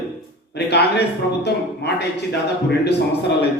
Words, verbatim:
మరి కాంగ్రెస్ ప్రభుత్వం మాట ఇచ్చి దాదాపు రెండు సంవత్సరాలు